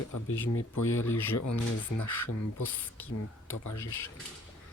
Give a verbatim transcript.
abyśmy pojęli, że On jest naszym boskim towarzyszem.